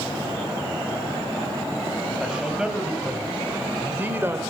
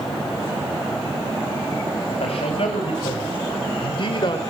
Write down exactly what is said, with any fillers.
Di